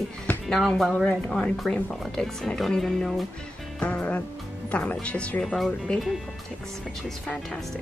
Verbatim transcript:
Now I'm well read on Korean politics, and I don't even know uh, that much history about Beijing politics, which is fantastic.